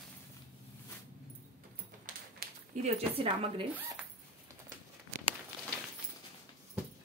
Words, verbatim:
ఇది వచ్చేసి రామ గ్రీన్.